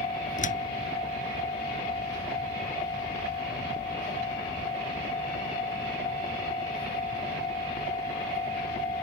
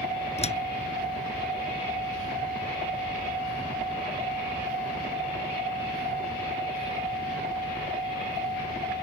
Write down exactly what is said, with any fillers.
(no speech)